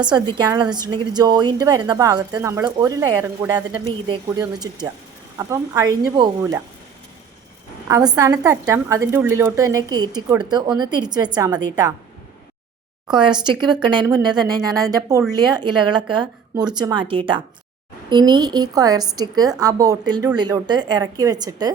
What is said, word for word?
ശ്രദ്ധിക്കാനുള്ളതെന്ന് വെച്ചിട്ടുണ്ടെങ്കിൽ ജോയിൻറ്റ് വരുന്ന ഭാഗത്ത് നമ്മൾ ഒരു ലെയറും കൂടി അതിൻ്റെ മീതെ കൂടി ഒന്ന് ചുറ്റുക. അപ്പം അഴിഞ്ഞു പോകില്ല. അവസാനത്തെ അറ്റം അതിൻ്റെ ഉള്ളിലോട്ട് തന്നെ കയറ്റി കൊടുത്ത് ഒന്ന് തിരിച്ച് വെച്ചാൽ മതി കേട്ടോ. സ്ക്വയർ സ്റ്റിക്ക് വെക്കുന്നതിന് മുന്നേ തന്നെ ഞാൻ അതിൻ്റെ പൊള്ളിയ ഇലകളൊക്കെ മുറിച്ച് മാറ്റിയിട്ടാണ്. ഇനി ഈ സ്ക്വയർ സ്റ്റിക്ക് ആ ബോട്ടിലിൻ്റെ ഉള്ളിലോട്ട് ഇറക്കി വെച്ചിട്ട്